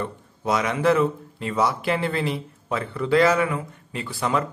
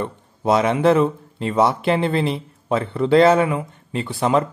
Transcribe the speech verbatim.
వారందరూ నీ వాక్యాన్ని విని వారి హృదయాలను నీకు సమర్ప